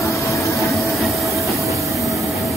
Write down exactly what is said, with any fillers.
(no speech)